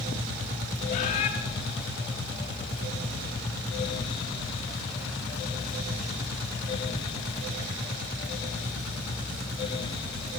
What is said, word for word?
(no speech)